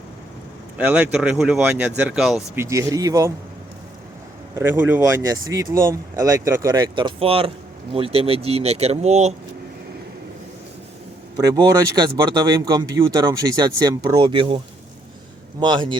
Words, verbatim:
електрорегулювання дзеркал з підігрівом, регулювання світлом, електрокоректор фар, мультимедійне кермо, приборочка з бортовим комп'ютером шістдесят сім пробігу, магніт